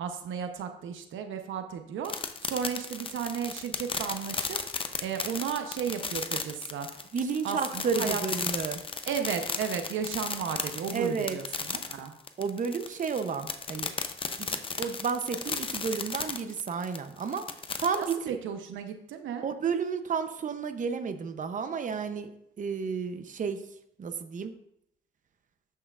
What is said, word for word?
aslında yatakta işte vefat ediyor. Sonra işte bir tane şirketle anlaşıp e, ona şey yapıyor kocası. Bilinç aktarıcı bölümü. Evet, evet, yaşam vaat ediyor. O bölüm evet. O bölüm şey olan, hani o bahsettiğim iki bölümden birisi aynen. Ama tam nasıl peki, hoşuna gitti mi? O bölümün tam sonuna gelemedim daha ama yani e, şey nasıl diyeyim?